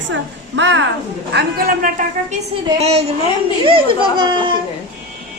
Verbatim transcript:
মা আমি বললাম না টাকা কিছু রে